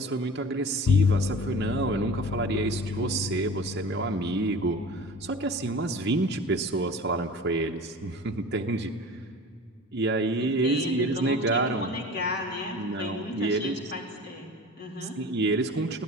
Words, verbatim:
foi muito agressiva, sabe? Foi, não, eu nunca falaria isso de você, você é meu amigo. Só que assim, umas vinte pessoas falaram que foi eles, entende? E aí eles, e Entendo, eles então não tinha como negaram, negar, né, foi não, muita e gente eles, partic é, aham. sim, e eles continuam